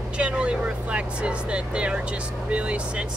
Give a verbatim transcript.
generally reflects is that they are just really sensitive